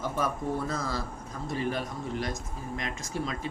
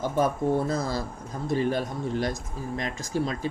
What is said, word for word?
अब आपको ना अल्हम्दुलिल्लाह अल्हम्दुलिल्लाह इन मैट्रिक्स की मल्टी